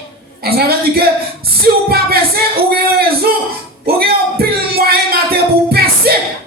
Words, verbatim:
Ça veut dire que si vous ne pas percer, vous avez raison, vous avez un pile moyen pour percer.